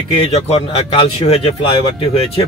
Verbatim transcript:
যখন কালশি হয়ে যে ফ্লাইওভারটি হয়েছে